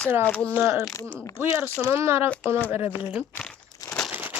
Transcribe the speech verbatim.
Mesela bunlar bu, bu yarısını onlara ona verebilirim.